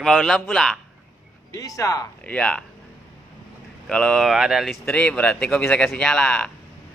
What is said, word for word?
Mau lampu lah? Bisa. Iya. Kalau ada listrik berarti kau bisa kasih nyala.